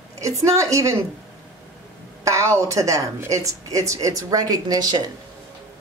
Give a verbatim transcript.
it's not even bow to them. It's it's it's recognition.